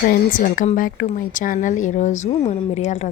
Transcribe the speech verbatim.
Friends welcome back to my channel. ఈరోజు మనం మిరియాల